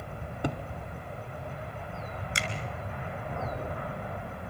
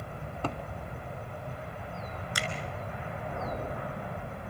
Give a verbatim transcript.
(no speech)